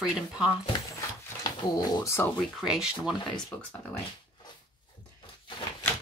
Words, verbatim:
Freedom Path or Soul Recreation, one of those books, by the way.